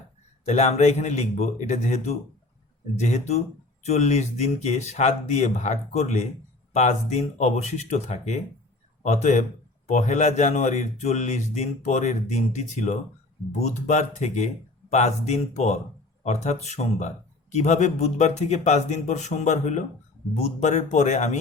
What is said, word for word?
তাহলে আমরা এখানে লিখব এটা যেহেতু যেহেতু চল্লিশ দিনকে সাত দিয়ে ভাগ করলে পাঁচ দিন অবশিষ্ট থাকে, অতএব পহেলা জানুয়ারির চল্লিশ দিন পরের দিনটি ছিল বুধবার থেকে পাঁচ দিন পর অর্থাৎ সোমবার। কিভাবে বুধবার থেকে পাঁচ দিন পর সোমবার হইল? বুধবারের পরে আমি